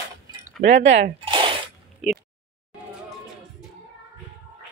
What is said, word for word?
Brother.